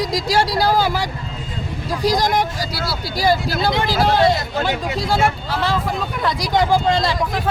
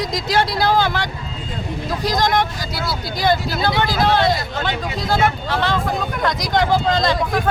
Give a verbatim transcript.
দ্বিতীয় দিনাও আমাক দুখীজনক তৃতীয় তিনি নম্বৰ দিনাও আমাক দুখীজনক আমাৰ সন্মুখত হাজিৰ কৰিব পৰা নাই।